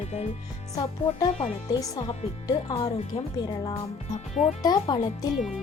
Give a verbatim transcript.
சப்போட்டா பழத்தை சாப்பிட்டு ஆரோக்கியம் பெறலாம். சப்போட்டா பழத்தில் உள்ள